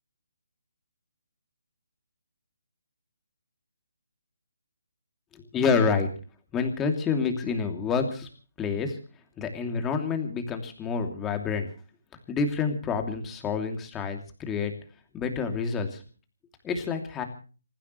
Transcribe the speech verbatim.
You're right. When culture mix in a workplace, the environment becomes more vibrant. Different problem solving styles create better results. It's like